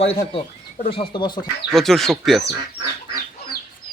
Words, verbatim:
বাড়ি থাকতো, একটু স্বাস্থ্য বস্তা, প্রচুর শক্তি আছে।